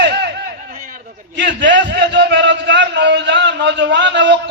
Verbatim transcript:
कि देश के जो बेरोजगार नौजवान नौजवान है वो